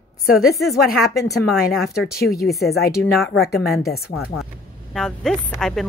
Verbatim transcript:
So this is what happened to mine after two uses. I do not recommend this one. Now this I've been